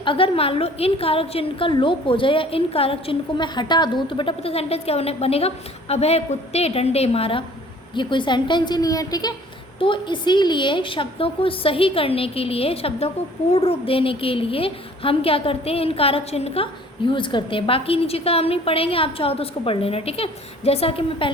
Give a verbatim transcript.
अगर मान लो इन कारक चिन्ह का लोप हो जाए या इन कारक चिन्ह को मैं हटा दूँ तो बेटा पता सेंटेंस क्या बने बनेगा, अभय कुत्ते डंडे मारा, ये कोई सेंटेंस ही नहीं है। ठीक है, तो इसीलिए शब्दों को सही करने के लिए, शब्दों को पूर्ण रूप देने के लिए हम क्या करते हैं, इन कारक चिन्ह का यूज़ करते हैं। बाकी नीचे का हम नहीं पढ़ेंगे, आप चाहो तो उसको पढ़ लेना। ठीक है, जैसा कि मैं पहले